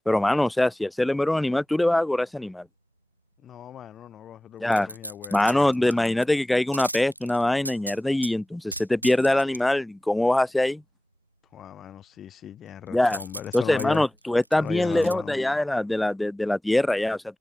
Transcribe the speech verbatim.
Pero, mano, o sea, si él se le muere un animal, tú le vas a cobrar a ese animal. No, mano, no. Ya, mano, imagínate que caiga una peste, una vaina, mierda, y entonces se te pierda el animal. ¿Cómo vas hacia ahí? Oh, mano, sí, sí, tienes razón. Ya. Entonces, no mano, tú estás no bien lejos de allá de la, de, la, de, de la tierra, ya, o sea,